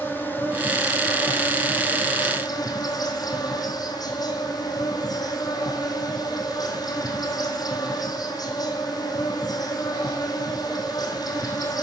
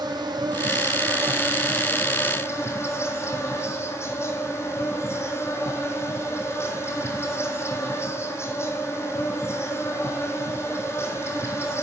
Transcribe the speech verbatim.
(no speech)